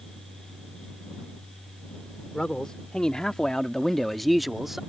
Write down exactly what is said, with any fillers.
Ruggles, hanging halfway out of the window as usual,